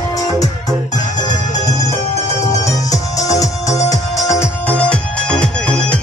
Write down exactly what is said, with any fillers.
(no speech)